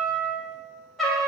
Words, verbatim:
(no speech)